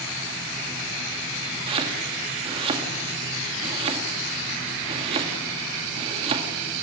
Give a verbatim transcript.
(no speech)